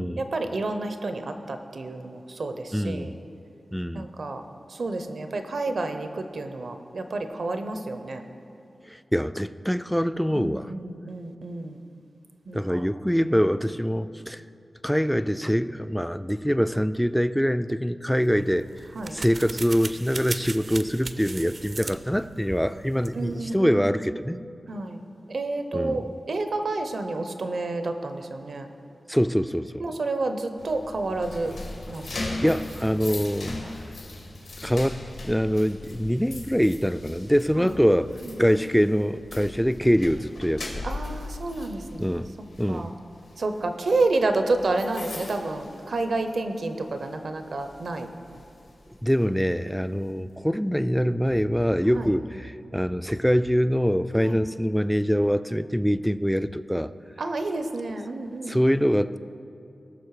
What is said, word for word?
やっぱりいろんな人に会ったっていうのもそうですし、うん、なんかそうですね、やっぱり海外に行くっていうのはやっぱり変わりますよね。いや絶対変わると思うわ。うんうん、だからよく言えば私も海外でせ、まあ、できればさんじゅう代くらいの時に海外で生活をしながら仕事をするっていうのをやってみたかったなっていうのは今に一目はあるけどね。はい、えーと、うん、映画会社にお勤めだったんですよね。そうそうそうそう。もうそれはずっと変わらずなんですか？いや、あの変わっあのにねんくらいいたのかな。でその後は外資系の会社で経理をずっとやってた。ああ、そうなんですね。うん、そっか、うん、そっか、経理だとちょっとあれなんですね、多分海外転勤とかがなかなかない。でもね、あのコロナになる前はよく、はい、あの世界中のファイナンスのマネージャーを集めてミーティングをやるとか、ああいいですね、うんうん、そういうのが